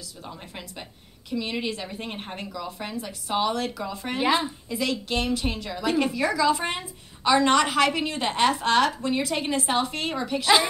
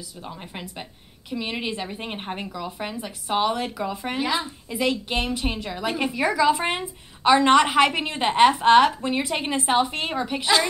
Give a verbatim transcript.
just with all my friends, but community is everything, and having girlfriends, like solid girlfriends, yeah. is a game changer. Like, mm. if your girlfriends are not hyping you the F up when you're taking a selfie or pictures,